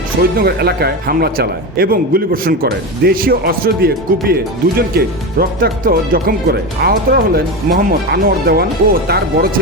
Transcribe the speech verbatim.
শহীদনগর এলাকায় হামলা চালায় এবং গুলিবর্ষণ করে। দেশীয় অস্ত্র দিয়ে কুপিয়ে দুজনকে রক্তাক্ত জখম করে। আহতরা হলেন মোহাম্মদ আনোয়ার দেওয়ান ও তার বড় ছেলে